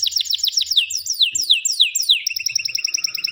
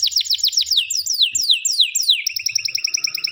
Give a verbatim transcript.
(no speech)